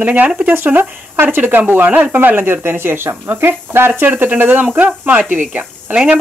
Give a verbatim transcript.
ഞാനിപ്പോൾ ജസ്റ്റ് ഒന്ന് അരച്ചെടുക്കാൻ പോവാണ്, അല്പം വെള്ളം ചേർത്തതിന് ശേഷം. ഓക്കെ, ഇത് അരച്ചെടുത്തിട്ടുണ്ടത് നമുക്ക് മാറ്റി വെക്കാം. അല്ലെങ്കിൽ ഞാൻ